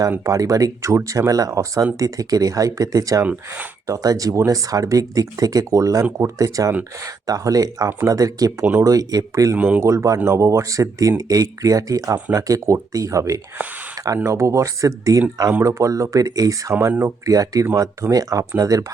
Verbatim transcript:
চান, পারিবারিক ঝুট ঝামেলা অশান্তি থেকে রেহাই পেতে চান তথা জীবনের সার্বিক দিক থেকে কল্যাণ করতে চান, তাহলে আপনাদেরকে পনেরোই এপ্রিল মঙ্গলবার নববর্ষের দিন এই ক্রিয়াটি আপনাকে করতেই হবে। আর নববর্ষের দিন আম্রপল্লবের এই সামান্য ক্রিয়াটির মাধ্যমে আপনাদের